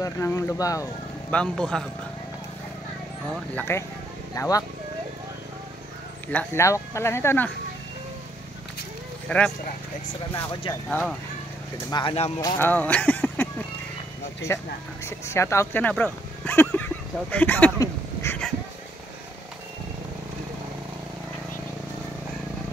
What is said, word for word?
ng Lubao, Bamboo Hub. Oh, laki, lawak. La lawak pala nito, no? Sarap. Extra, extra na ako dyan. Oo. Pinamaan na mo ko. Oo. No chase na. Shout out ka na, bro. Shout out sa akin.